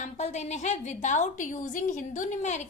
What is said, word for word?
example देने हैं without using Hindu numerical